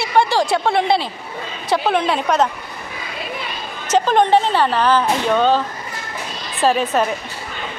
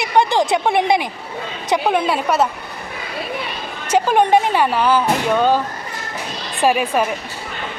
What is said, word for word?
ఇప్పొద్దు, చెప్పులు ఉండని, చెప్పులు ఉండని, పద, చెప్పులు ఉండని నాన్న. అయ్యో సరే సరే.